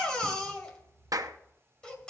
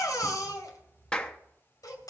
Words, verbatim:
(no speech)